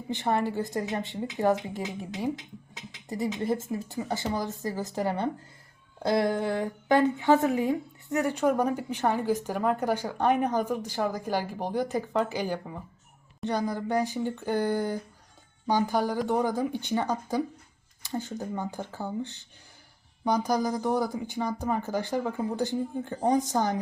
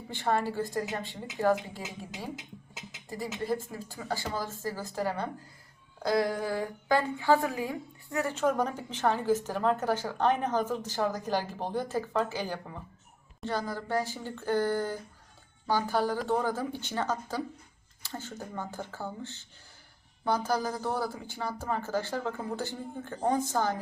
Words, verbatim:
bitmiş halini göstereceğim şimdi. Biraz bir geri gideyim. Dediğim gibi hepsini bütün aşamaları size gösteremem. Ee, ben hazırlayayım. Size de çorbanın bitmiş halini göstereyim. Arkadaşlar aynı hazır dışarıdakiler gibi oluyor. Tek fark el yapımı. Canlarım ben şimdi e, mantarları doğradım. İçine attım. Ha, şurada bir mantar kalmış. Mantarları doğradım. İçine attım arkadaşlar. Bakın burada şimdi on saniye.